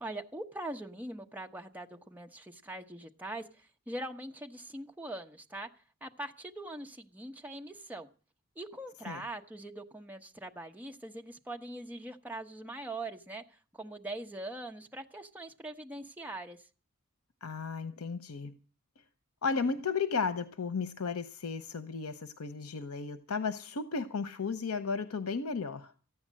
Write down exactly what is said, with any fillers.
Olha, o prazo mínimo para guardar documentos fiscais digitais geralmente é de cinco anos, tá? A partir do ano seguinte à emissão. E Sim. contratos e documentos trabalhistas, eles podem exigir prazos maiores, né? Como dez anos, para questões previdenciárias. Ah, entendi. Olha, muito obrigada por me esclarecer sobre essas coisas de lei. Eu estava super confusa e agora eu estou bem melhor.